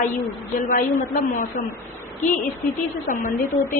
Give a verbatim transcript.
जलवायु जलवायु मतलब मौसम की स्थिति से संबंधित होते हैं।